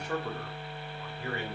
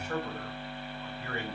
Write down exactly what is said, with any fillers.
interpreter on hearing